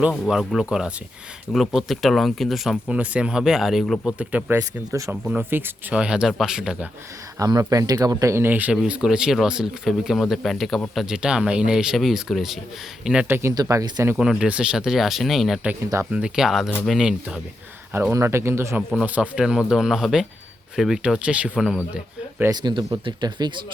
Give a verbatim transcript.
ওয়ার্কগুলো করা আছে। এগুলো প্রত্যেকটা লং কিন্তু সম্পূর্ণ সেম হবে, আর এগুলো প্রত্যেকটা প্রাইস কিন্তু সম্পূর্ণ ফিক্সড ছয় হাজার পাঁচশো টাকা। আমরা প্যান্টের কাপড়টা ইনার হিসাবে ইউজ করেছি, র সিল্ক ফেব্রিকের মধ্যে প্যান্টের কাপড়টা যেটা আমরা ইনার হিসাবে ইউজ করেছি। ইনারটা কিন্তু পাকিস্তানি কোনো ড্রেসের সাথে যে আসে না, ইনারটা কিন্তু আপনাদেরকে আলাদাভাবে নিয়ে নিতে হবে। আর ওড়নাটা কিন্তু সম্পূর্ণ সফটের মধ্যে ওড়না হবে, ফেব্রিকটা হচ্ছে শিফনের মধ্যে। প্রাইস কিন্তু প্রত্যেকটা ফিক্সড